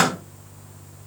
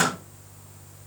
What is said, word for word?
(no speech)